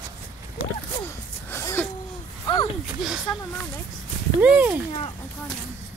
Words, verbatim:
Oh, jullie staan normaal, Lex. Nee. Ja, elkaar.